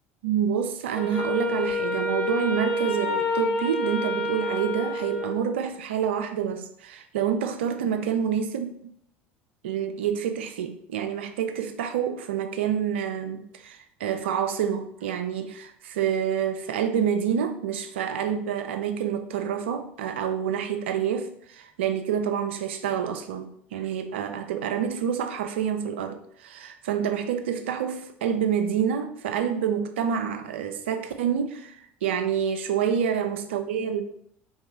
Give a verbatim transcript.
بُص، أنا هاقول لك على حاجة، موضوع المركز الطبي اللي أنت بتقول عليه ده هيبقى مُربح في حالة واحدة بس، لو أنت اخترت مكان مناسب ل يتفتح فيه، يعني محتاج تفتحه في مكان آآ في عاصمة، يعني في في قلب مدينة مش في قلب أماكن متطرفة أ أو ناحية أرياف، لإن كده طبعًا مش هيشتغل أصلًا، يعني هيبقى هتبقى رميت فلوسك حرفيًا في الأرض. فأنت محتاج تفتحه في قلب مدينة، في قلب مجتمع آآ سكني، يعني شوية مستوية ال